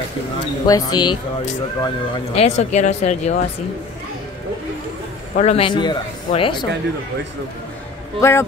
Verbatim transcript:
Pues sí. Eso quiero hacer yo así. Por lo menos. Por eso. Pero